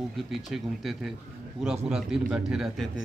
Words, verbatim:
के पीछे घूमते थे, पूरा पूरा दिन बैठे रहते थे।